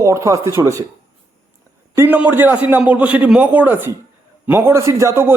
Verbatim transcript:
অর্থ আসতে চলেছে। তিন নম্বর যে রাশির নাম বলবো সেটি মকর রাশি। মকর রাশির জাতক